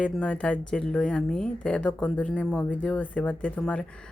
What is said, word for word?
নয় তার জেলই আমি তো এতক্ষণ ধরে নেমো ভিডিও হচ্ছে বাতে তোমার